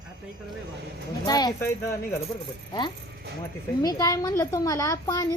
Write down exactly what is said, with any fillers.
मी काय म्हणलं तुम्हाला, पाणी